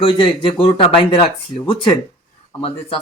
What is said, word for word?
ওই যে যে গরুটা বাইন্ধে রাখছিল, বুঝছেন? আমাদের